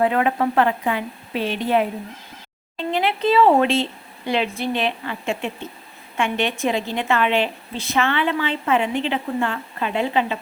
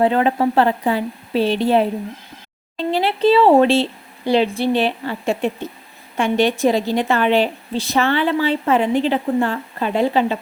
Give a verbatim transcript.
അവരോടൊപ്പം പറക്കാൻ പേടിയായിരുന്നു. എങ്ങനെയൊക്കെയോ ഓടി ലഡ്ജിൻ്റെ അറ്റത്തെത്തി. തൻ്റെ ചിറകിന് താഴെ വിശാലമായി പരന്നു കിടക്കുന്ന കടൽ കണ്ടപ്പോൾ